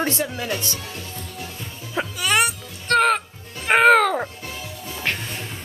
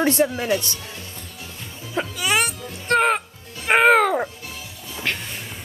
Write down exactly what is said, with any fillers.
thirty-seven minutes.